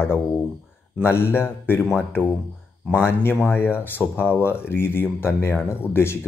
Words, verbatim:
അടവും നല്ല പെരുമാറ്റവും മാന്യമായ സ്വഭാവ രീതിയും തന്നെയാണ് ഉദ്ദേശിക്കുന്നത്.